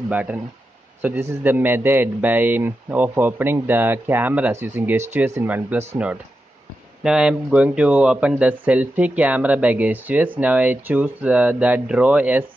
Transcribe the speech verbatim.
button. So this is the method by of opening the cameras using gestures in OnePlus Nord. Now I am going to open the selfie camera by gestures. Now I choose uh, the Draw S